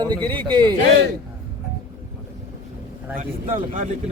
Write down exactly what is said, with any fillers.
గిరికి